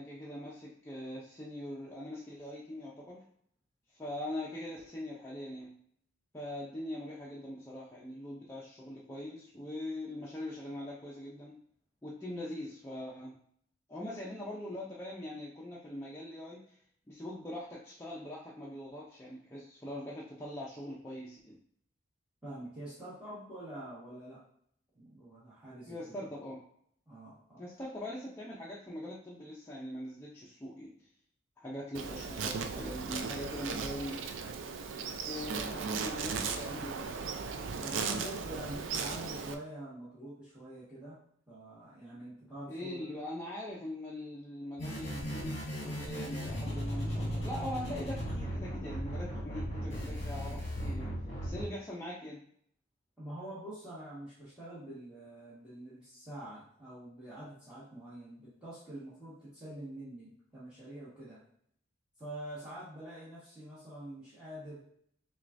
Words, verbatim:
كده كده ماسك سينيور، انا ماسك الاي تيم يعتبر، فانا كده كده السينيور حاليا يعني. فالدنيا مريحه جدا بصراحه يعني، اللود بتاع الشغل كويس والمشاريع اللي شغالين عليها كويسه جدا والتيم لذيذ. ف هم سايبيننا برضو اللي هو انت فاهم يعني، كنا في المجال الاي اي بيسيبوك براحتك تشتغل براحتك، ما بيضغطكش يعني، بحيث في الاول وفي الاخر تطلع شغل كويس يعني. فاهمك. هي ستارت اب ولا ولا لا، ولا حاجه زي هي كده؟ ستارت اب اه. اه هي اه. ستارت اب آه، لسه بتعمل حاجات في المجال الطبي، لسه يعني ما نزلتش السوق يعني. حاجات للتشخيصات وحاجات دي، حاجات كده متداولة. والدنيا يعني لسه اول يعني. بس انا بقيت بتعامل شويه مضغوط شويه كده، ف يعني انت تعرف ايه شغل. اللي انا عارف ان المجال الكلينيك والى حد ما مش افضل، لا هو هتلاقي ده كتير كده كده يعني، مجالات الكلينيك ممكن تلاقي فيها عرف كتير يعني. بس ايه اللي بيحصل معاك يعني؟ ما هو بص، انا مش بشتغل بال... بال... بالساعه او بعدد ساعات معين، بالتاسك اللي المفروض تتسلم مني كمشاريع وكده. فساعات بلاقي نفسي مثلا مش قادر